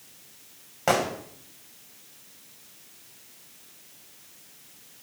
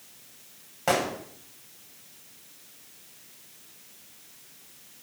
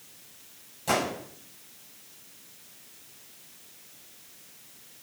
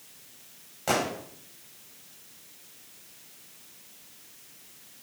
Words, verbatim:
(no speech)